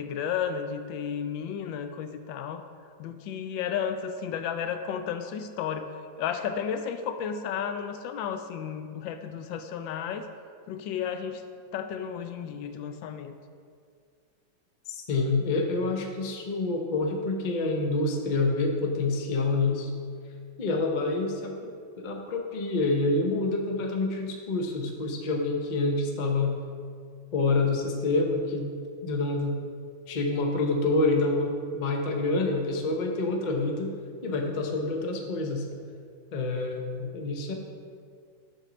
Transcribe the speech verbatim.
grana, de ter mina, coisa e tal, do que era antes, assim, da galera contando sua história. Eu acho que até mesmo se a gente for pensar no nacional, assim, o rap dos Racionais, pro que a gente tá tendo hoje em dia de lançamento. Sim, eu, eu acho que isso ocorre porque a indústria vê potencial nisso e ela vai se apro- apropria e aí muda completamente o discurso, o discurso de alguém que antes estava fora do sistema, que do nada chega uma produtora e dá uma baita grana e a pessoa vai ter outra vida e vai cantar sobre outras coisas. É, isso é